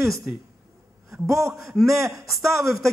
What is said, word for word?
Бог не ставив такі